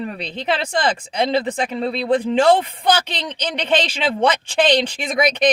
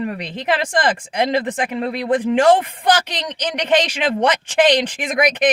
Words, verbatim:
movie. He kind of sucks. End of the second movie with no fucking indication of what changed. He's a great kid.